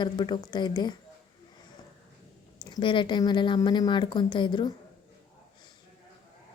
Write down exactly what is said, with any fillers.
ಕರೆದ್ಬಿಟ್ಟು ಹೋಗ್ತಾಯಿದ್ದೆ. ಬೇರೆ ಟೈಮಲ್ಲೆಲ್ಲ ಅಮ್ಮನೇ ಮಾಡ್ಕೊತಾಯಿದ್ರು.